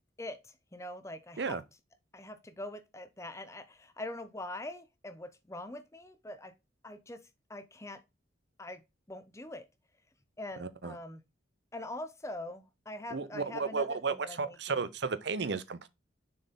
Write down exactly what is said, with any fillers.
it, you know, like I have Yeah. to, I have to go with uh, that, and I I don't know why and what's wrong with me, but I I just I can't I won't do it, and Uh-uh. um and also I have I What have what what another what thing that what's I'm wrong making. so so the painting is compl